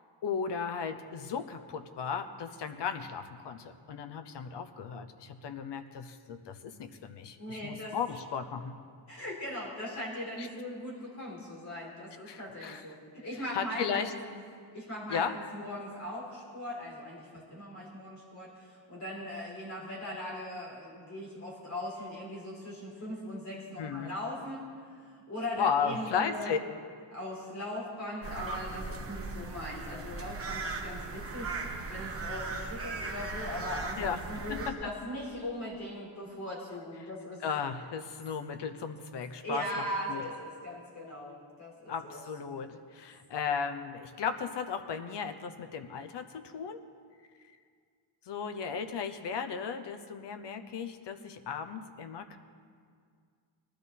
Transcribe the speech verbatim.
Oder halt so kaputt war, dass ich dann gar nicht schlafen konnte. Und dann habe ich damit aufgehört. Ich habe dann gemerkt, das d das ist nix für mich. Ich Ne, muss das morgens Sport machen. genau, das scheint dir dann nicht so gut bekommen zu sein. Das ist tatsächlich so. Ich mache Hat vielleicht meistens ich mache ja? meistens morgens auch Sport, also eigentlich fast immer mache ich morgens Sport und dann, äh, je nach Wetterlage, äh, gehe ich oft draußen irgendwie so zwischen fünf und sechs noch mal Mhm. laufen oder dann Boah, eben fleißig. so aufs Laufband, aber das ist nicht so meins. Also, Laufband ist ganz witzig, wenn es draußen schick ist oder so, aber Ja. ansonsten würde ich das nicht unbedingt bevorzugen. Das ist Ah, ist nur Mittel zum Zweck. Spaß macht's Ja, so nicht. ist es, ganz genau. Das ist so. Absolut. Ähm, ich glaube, das hat auch bei mir etwas mit dem Alter zu tun. So, je älter ich werde, desto mehr merke ich, dass ich abends immer